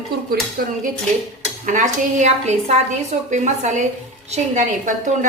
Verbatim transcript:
कुरकुरीत करून घेतले आणि असे हे आपले साधे सोपे मसाले शेंगदाणे पण तोंडा